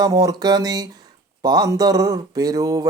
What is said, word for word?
ഓർക്ക നീ പാന്തർ പെരുവ